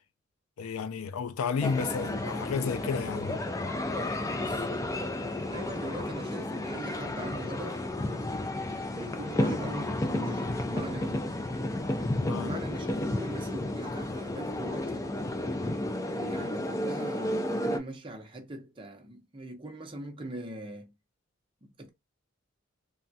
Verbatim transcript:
يعني او تعليم مثلا او حاجات زي كده يعني. اه. فانا مش شايف ان الناس اللي موجوده حاليا في الفتره دلوقتي تبقى يعني كلها كلها ماشيه على حته، آه، يكون مثلا ممكن، آه،